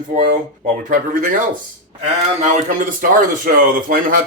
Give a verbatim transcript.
foil while we prep everything else. And now we come to the star of the show, the Flamin' Hot